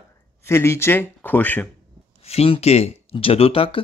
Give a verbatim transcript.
Felice ਖੁਸ਼, finché ਜਦੋਂ ਤੱਕ